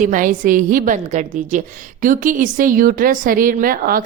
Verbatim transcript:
तिमाही से ही बंद कर दीजिए, क्योंकि इससे यूट्रस शरीर में